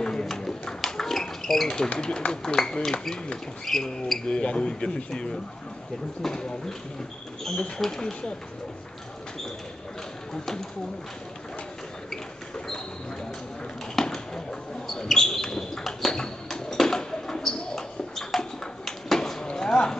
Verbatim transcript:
Havlu söktü, bir de flöyti yetişken oldu yani bu getirtiyor. Getirtiyor yani. And the coffee is shut. Coffee before. Yeah.